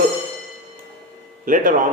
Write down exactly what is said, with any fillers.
Later on,